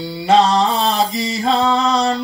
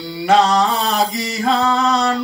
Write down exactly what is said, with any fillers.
nagihan